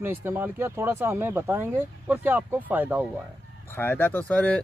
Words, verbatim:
आपने इस्तेमाल किया, थोड़ा सा हमें बताएंगे और क्या आपको फ़ायदा हुआ है? फ़ायदा तो सर